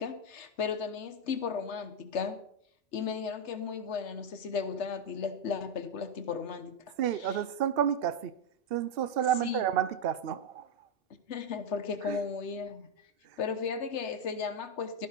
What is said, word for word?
pero también es tipo romántica y me dijeron que es muy buena. No sé si te gustan a ti las, las películas tipo románticas. Sí, o sea, son cómicas, sí. Son, son solamente Sí, románticas, ¿no? porque es como muy... eh, Pero fíjate que se llama Cuestión